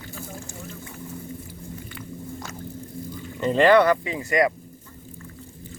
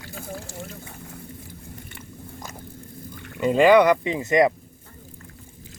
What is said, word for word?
นี่แล้วครับปิ้งแซ่บ